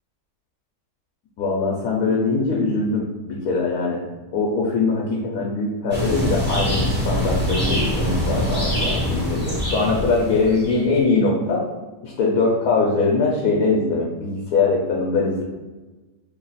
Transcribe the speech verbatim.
Vallahi sen böyle deyince üzüldüm bir kere yani. O, o filmi hakikaten büyük perdede bile aynı standartları getirmek lazım yani filmleri. Şu ana kadar gelebildiğim en iyi nokta işte dört K üzerinden şeyden izlemek, bilgisayar ekranından izlemek.